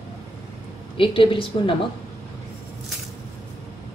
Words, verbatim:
एक table spoon नमक,